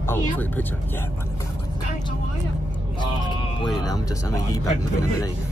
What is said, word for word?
Oh, yeah. For the picture? Yeah, run it down. Uh, Wait, now I'm just, I'm a U-back looking underneath.